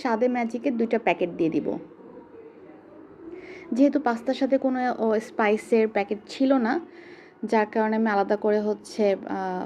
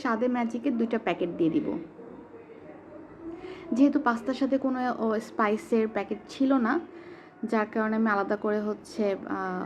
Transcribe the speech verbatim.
স্বাদে ম্যাজিকের দুইটা প্যাকেট দিয়ে দিব। যেহেতু পাস্তার সাথে কোনো স্পাইসের প্যাকেট ছিল না, যার কারণে আমি আলাদা করে হচ্ছে